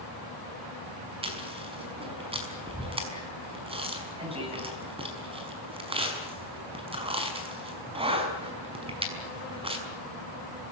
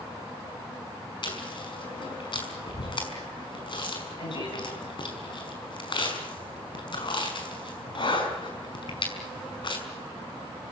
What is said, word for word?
(no speech)